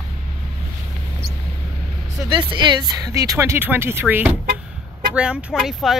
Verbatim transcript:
So this is the twenty twenty-three Ram twenty-five